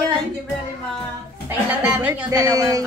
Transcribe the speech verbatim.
Thank you very much. Tayo lang namin yung dalawang